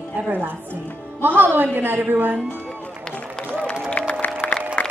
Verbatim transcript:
everlasting. Mahalo and good night, everyone.